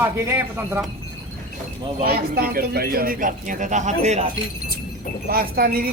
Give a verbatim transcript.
ਆਕੇ ਲਿਆ ਪਤੰਦਰਾ ਵਾਹਿਗੁਰੂ ਦੀ ਕਿਰਪਾ ਹੀ ਆ ਕਰਤੀਆਂ ਤੇ ਤਾਂ ਹੱਥੇ ਰਾਤੀ ਪਾਕਿਸਤਾਨੀ